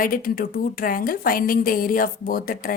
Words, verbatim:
divide it into two triangles, finding the area of both the triangles.